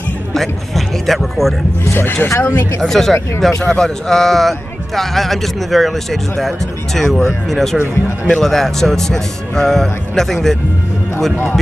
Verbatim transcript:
I, I hate that recorder. So I just. I will make it. I'm so sorry. No, sorry. I apologize. Uh, I, I'm just in the very early stages of that too, or you know, sort of middle of that. So it's it's uh, nothing that would be